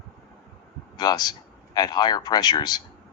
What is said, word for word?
Thus, at higher pressures,